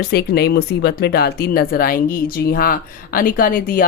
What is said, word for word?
से एक नई मुसीबत में डालती नजर आएंगी। जी हाँ, अनिका ने दिया